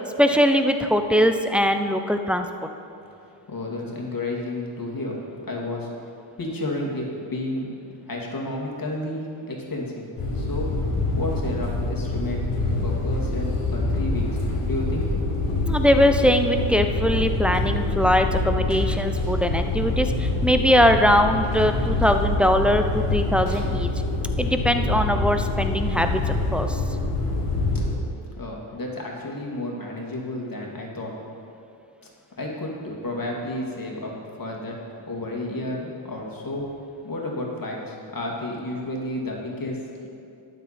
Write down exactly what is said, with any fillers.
especially with hotels and local transport. Oh, that's encouraging to hear. I was picturing it being astronomically expensive. So, what's a rough estimate per person for three weeks? Do you think? Uh, They were saying with carefully planning flights, accommodations, food, and activities, maybe around uh, two thousand dollars to three thousand dollars each. It depends on our spending habits, of course. Uh, that's actually more manageable than I thought. I could probably save up for that over a year or so. What about flights? Are they usually the biggest